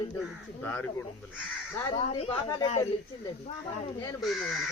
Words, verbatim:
దారి కూడా ఉంది. నేను పోయినా